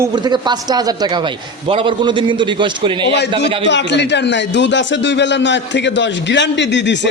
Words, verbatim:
উপর থেকে পাঁচটা হাজার টাকা ভাই বরাবর কোনোদিন কিন্তু রিকোয়েস্ট করি না। এই দামে গাবি আট লিটার নাই, দুধ আছে দুই বেলা নয় থেকে দশ গ্যারান্টি দিয়ে দিছে।